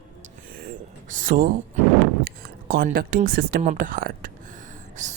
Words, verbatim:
So conducting system of the heart.